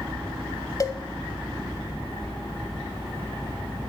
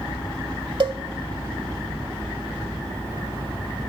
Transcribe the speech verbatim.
(no speech)